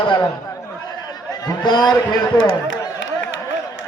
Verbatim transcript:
गुजार खेळतो